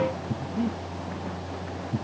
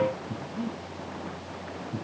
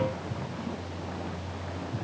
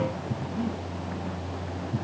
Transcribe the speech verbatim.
(no speech)